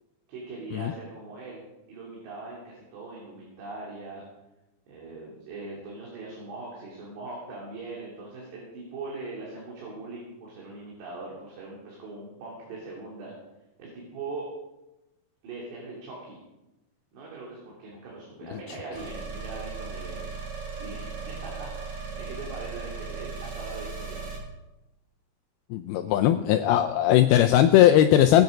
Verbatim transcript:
que quería Ujú. ser como él y lo imitaba en casi todo, indumentaria. Eh, eh, Toño tenía su mohawk, se hizo el mohawk también. Entonces el tipo le, le hacía mucho bullying por ser un imitador, por ser un, pues como un punk de segunda. El tipo le decían el Chucky. No me preguntes por qué, nunca lo supe. A mí El me caía Chucky. bien, me caía bien cuando yo lo vi. Sí. ¿Qué te parece eh, hasta ahora la historia? Bueno, eh, ah, interesante, interesante.